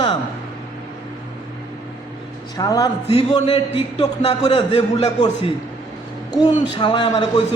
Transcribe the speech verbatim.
শালার জীবনে টিকটক না করে যে ভুলটা করছি, কোন শালায় আমার কইছে